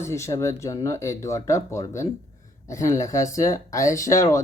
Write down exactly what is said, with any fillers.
হিসাবের জন্য এই দোয়াটা পড়বেন। এখানে লেখা আছে আয়েশা